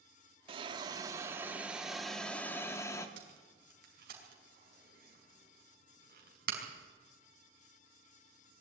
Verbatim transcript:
(no speech)